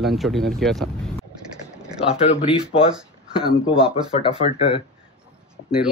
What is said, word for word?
Lunch और dinner किया था। तो आफ्टर अ ब्रीफ पॉज हमको वापस फटाफट अपने